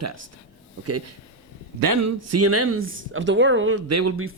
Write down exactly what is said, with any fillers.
test. Okay, then C N Ns of the world, they will be